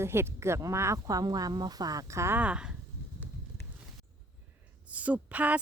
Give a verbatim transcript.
เห็ดเกือกม้าเอาความงามมาฝากค่ะสุภา